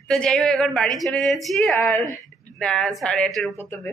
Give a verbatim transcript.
তো যাই হোক এখন বাড়ি চলে যাচ্ছি আর না সাড়ে আটটার উপর তো